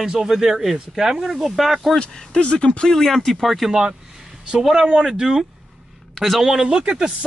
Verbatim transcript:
over there is. Okay, I'm gonna go backwards. This is a completely empty parking lot. So what I want to do is I want to look at the